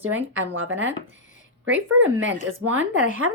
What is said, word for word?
doing. I'm loving it. Grapefruit and mint is one that I haven't